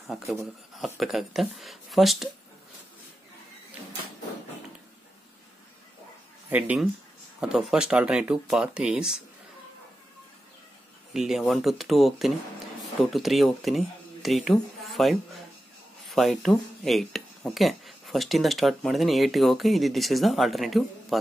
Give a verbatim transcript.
ಹಾಕಬೇಕಾಗುತ್ತೆ. First heading ಅಥವಾ first alternative path is, ಇಲ್ಲಿ ಒನ್ ಟು ಟೂ ಹೋಗ್ತೀನಿ, ಟೂ ಟು ತ್ರೀ ಹೋಗ್ತೀನಿ, three to five, five to eight. Okay, first ಇಂದ start ಮಾಡಿದ್ದೀನಿ, ಏಟ್ ಗೆ ಹೋಗಿ ಇದು this is the alternative path.